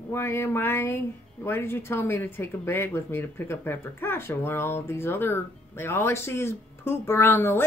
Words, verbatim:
Why am I, why did you tell me to take a bag with me to pick up after Kasha when all these other, they all I see is poop around the lake?